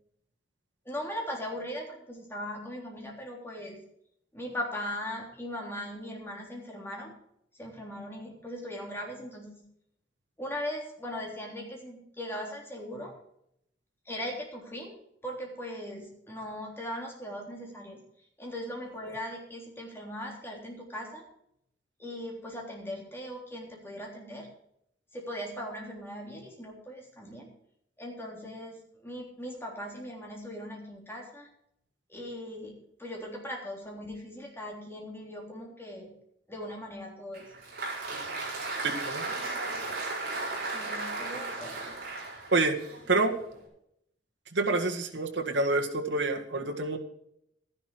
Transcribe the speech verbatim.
No me la pasé aburrida porque pues estaba con mi familia, pero pues mi papá y mamá y mi hermana se enfermaron, se enfermaron y pues estuvieron graves, entonces una vez, bueno, decían de que si llegabas al seguro era de que tu fin, porque pues no te daban los cuidados necesarios. Entonces lo mejor era de que si te enfermabas, quedarte en tu casa y pues atenderte o quien te pudiera atender. Si podías pagar una enfermera bien y si no, pues también. Entonces mi- mis papás y mi hermana estuvieron aquí en casa y pues yo creo que para todos fue muy difícil y cada quien vivió como que de una manera todo eso. Sí, estoy de acuerdo. Oye, pero, ¿qué te parece si seguimos platicando de esto otro día? Ahorita tengo